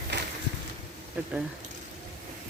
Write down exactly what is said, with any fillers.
കേട്ടോ.